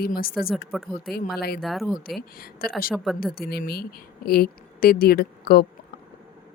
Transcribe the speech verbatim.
मस्त झटपट होते, मलाईदार होते. तर अशा पद्धतीने मी एक ते दीड कप